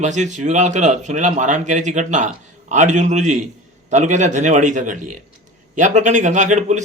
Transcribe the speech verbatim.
भाषेत शिवीगाळ करत सुनेला मारहाण केल्याची घटना आठ जून रोजी तालुक्यातल्या धनेवाडी इथं घडली आहे। या प्रकरणी गंगाखेड पोलीस